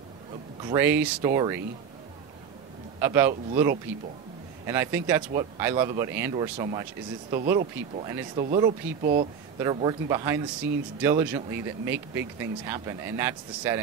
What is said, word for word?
gray story about little people. And I think that's what I love about Andor so much, is it's the little people. And it's the little people that are working behind the scenes diligently that make big things happen. And that's the setting.